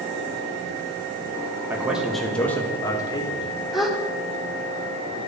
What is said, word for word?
I questioned Sir Joseph about his papers.